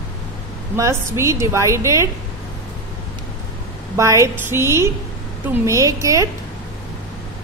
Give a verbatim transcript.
must be divided by three to make it